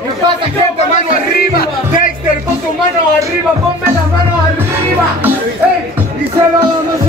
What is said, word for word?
¿Qué pasa? Gente, mano arriba. Dexter, pon tu mano arriba, ponme las manos arriba. Ey, y se lo damos.